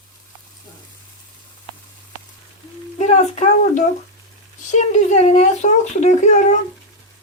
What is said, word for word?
Biraz kavurduk. Şimdi üzerine soğuk su döküyorum.